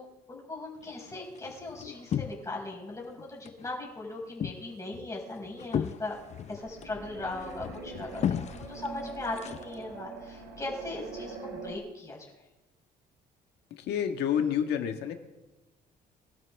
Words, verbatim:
उनको हम कैसे कैसे उस चीज़ से निकालें? मतलब उनको तो जितना भी बोलो कि मे बी नहीं ऐसा नहीं है, उनका ऐसा स्ट्रगल रहा होगा, कुछ रहा होगा, उनको तो समझ में आती नहीं है बात। कैसे इस चीज़ को ब्रेक किया जाए? देखिए, जो न्यू जनरेशन है